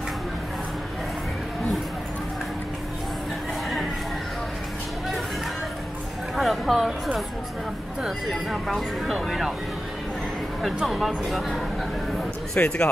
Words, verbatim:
它的喝吃得出是那个真的是有那个包薯克的味道，很重的包薯克。所以这个好。